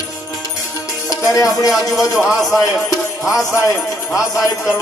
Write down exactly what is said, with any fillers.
અત્યારે આપણી આજુબાજુ હા સાહેબ હા સાહેબ હા સાહેબ કરવા